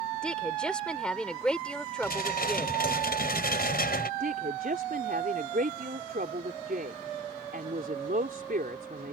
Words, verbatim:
Dick had just been having a great deal of trouble with Jake. Dick had just been having a great deal of trouble with Jake, and was in low spirits when they